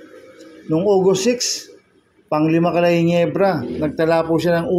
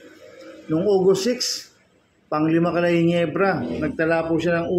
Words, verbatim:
Noong August six, panglima ka na Ginebra, nagtala po siya ng